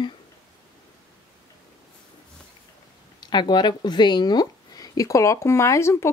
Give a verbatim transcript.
Agora, venho e coloco mais um pouquinho